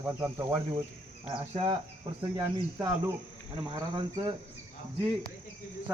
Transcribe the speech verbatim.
पंचांचा वाढदिवस अशा प्रसंगी आम्ही इथं आलो आणि महाराजांचं जी